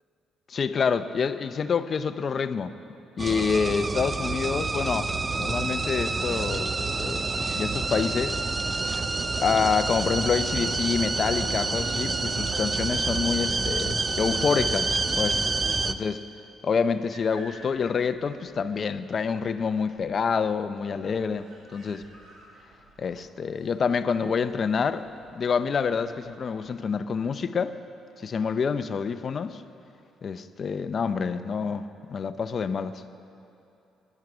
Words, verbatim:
Sí, claro, y, y siento que es otro ritmo. Y eh, Estados Unidos, bueno, normalmente estos, y estos países, ah, como por ejemplo A C/D C, Metallica, cosas así, pues sus canciones son muy este, eufóricas, pues. Entonces, obviamente sí da gusto. Y el reggaetón, pues también trae un ritmo muy pegado, muy alegre. Entonces, este, yo también cuando voy a entrenar, digo, a mí la verdad es que siempre me gusta entrenar con música. Si se me olvidan mis audífonos, este, no, hombre, no, me la paso de malas.